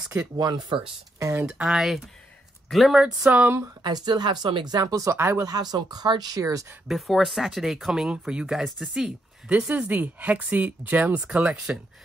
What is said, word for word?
basket one first. And I glimmered some. I still have some examples, so I will have some card shares before Saturday coming for you guys to see. This is the Hexy Gems collection.